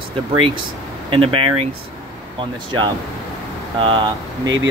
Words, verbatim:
the brakes and the bearings on this job. Uh, maybe